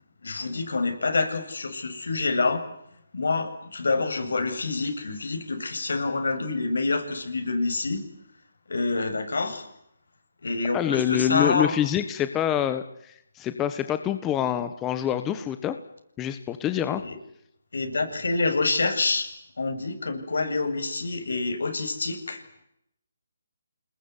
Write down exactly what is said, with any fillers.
Je vous dis qu'on n'est pas d'accord sur ce sujet-là. Moi, tout d'abord, je vois le physique. Le physique de Cristiano Ronaldo, il est meilleur que celui de Messi. Euh, d'accord? Et on Ah, le, construit le, le, le ça. physique, c'est pas, c'est pas, c'est pas tout pour un, pour un joueur de foot, hein. Juste pour te dire, hein. Et, et d'après les recherches, on dit comme quoi Léo Messi est autistique.